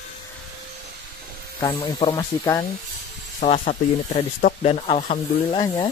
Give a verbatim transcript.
akan menginformasikan salah satu unit ready stock, dan alhamdulillahnya